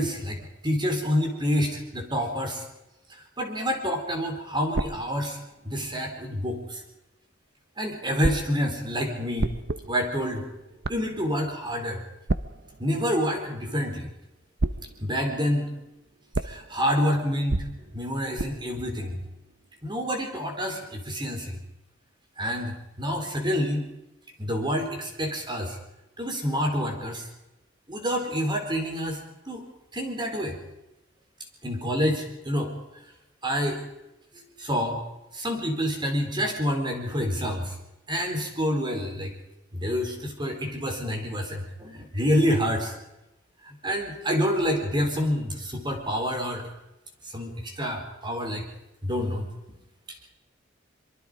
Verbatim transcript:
Like teachers only praised the toppers, but never talked about how many hours they sat with books. And average students like me were told, you need to work harder, never work differently. Back then, hard work meant memorizing everything. Nobody taught us efficiency. And now suddenly, the world expects us to be smart workers without ever training us to think that way. In college, you know, I saw some people study just one night before exams and scored well. Like they used to score eighty percent, ninety percent. Really hurts. And I don't know, like they have some superpower or some extra power, like don't know.